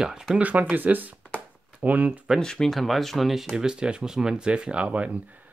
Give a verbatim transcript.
Ja, ich bin gespannt, wie es ist. Und wenn ich spielen kann, weiß ich noch nicht. Ihr wisst ja, ich muss im Moment sehr viel arbeiten.